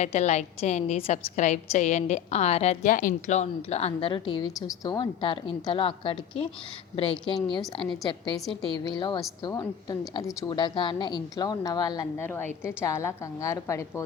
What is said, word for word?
అయితే లైక్ చేయండి, సబ్స్క్రైబ్ చేయండి. ఆరాధ్య ఇంట్లో ఇంట్లో అందరూ టీవీ చూస్తూ ఉంటారు. ఇంతలో అక్కడికి బ్రేకింగ్ న్యూస్ అని చెప్పేసి టీవీలో వస్తూ ఉంటుంది. అది చూడగానే ఇంట్లో ఉన్న వాళ్ళందరూ అయితే చాలా కంగారు పడిపోతారు.